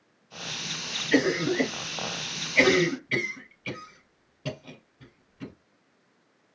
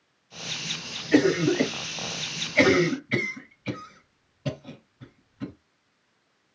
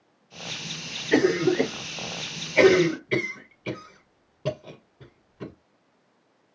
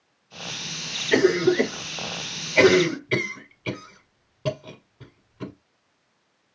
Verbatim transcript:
(no speech)